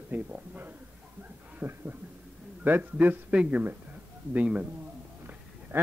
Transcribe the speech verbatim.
people. That's disfigurement demon.